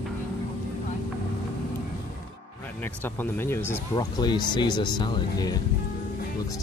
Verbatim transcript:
Right, next up on the menu is this broccoli Caesar salad here. Looks